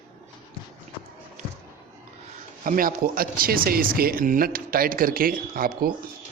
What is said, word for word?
अब मैं आपको अच्छे से इसके नट टाइट करके आपको